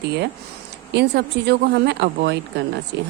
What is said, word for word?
है। इन सब चीज़ों को हमें अवॉइड करना चाहिए।